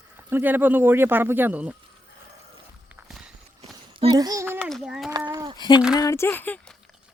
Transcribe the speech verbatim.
നമുക്ക് ചിലപ്പോൾ ഒന്ന് കോഴിയെ പറപ്പിക്കാൻ തോന്നും. എങ്ങനെ കാണിച്ചേ?